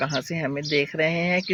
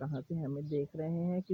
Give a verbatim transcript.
कहाँ से हमें देख रहे हैं कि